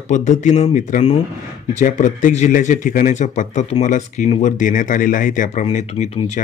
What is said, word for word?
पद्धतीनं मित्रांनो ज्या प्रत्येक जिल्ह्याच्या ठिकाणाचा पत्ता तुम्हाला स्क्रीनवर देण्यात आलेला आहे त्याप्रमाणे तुम्ही तुमच्या